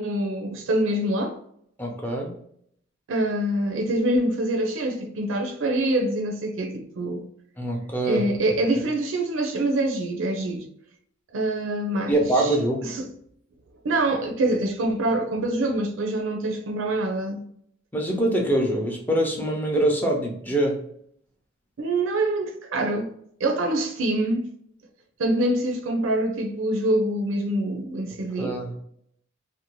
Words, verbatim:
Hum, estando mesmo lá. Ok. Ah, e tens mesmo que fazer as cenas, tipo pintar as paredes e não sei o quê, tipo, Ok. é, é, é diferente dos Sims, mas, mas é giro, é giro. Ah, E é pago o mas jogo? se- não, quer dizer, tens que comprar, compras o jogo, mas depois já não tens que comprar mais nada. Mas e quanto é que é o jogo? Isto parece mesmo engraçado, digo já. Não é muito caro. Ele está no Steam, portanto nem precisas comprar o tipo o jogo mesmo em C D. Ok.